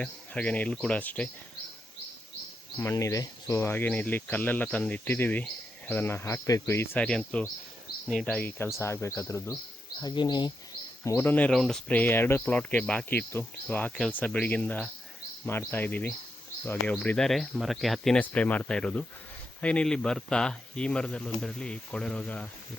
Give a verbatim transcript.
ಹಾಗೆಯೇ ಇಲ್ಲಿ ಕೂಡ ಅಷ್ಟೇ ಮಣ್ಣಿದೆ. ಸೊ ಹಾಗೆಯೇ ಇಲ್ಲಿ ಕಲ್ಲೆಲ್ಲ ತಂದು ಇಟ್ಟಿದ್ದೀವಿ, ಅದನ್ನು ಹಾಕಬೇಕು. ಈ ಸಾರಿ ಅಂತೂ ನೀಟಾಗಿ ಕೆಲಸ ಆಗಬೇಕು ಅದರದ್ದು. ಹಾಗೆಯೇ ಮೂರನೇ ರೌಂಡ್ ಸ್ಪ್ರೇ ಎರಡು ಪ್ಲಾಟ್ಗೆ ಬಾಕಿ ಇತ್ತು. ಸೊ ಆ ಕೆಲಸ ಬೆಳಗಿಂದ ಮಾಡ್ತಾಯಿದ್ದೀವಿ. ಸೊ ಹಾಗೆ ಒಬ್ಬರಿದ್ದಾರೆ ಮರಕ್ಕೆ ಹತ್ತಿನೇ ಸ್ಪ್ರೇ ಮಾಡ್ತಾ ಇರೋದು. ಹಾಗೆಯೇ ಇಲ್ಲಿ ಬರ್ತಾ ಈ ಮರದಲ್ಲೊಂದರಲ್ಲಿ ಕೊಳೆ ರೋಗ